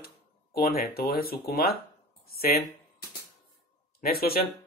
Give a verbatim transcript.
कौन है? तो वो है सुकुमार सेन। Next question,